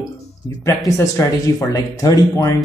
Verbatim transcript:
you practice a strategy for like thirty points